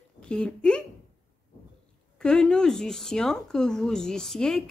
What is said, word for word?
qu'il eût, que nous eussions, que vous eussiez,